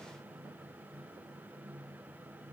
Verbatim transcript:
(no speech)